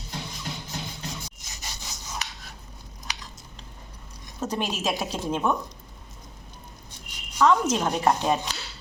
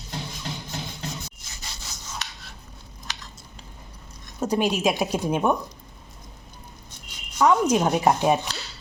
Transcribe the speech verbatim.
প্রথমে এই দিক দিয়ে একটা কেটে নেব, আম যেভাবে কাটে আর কি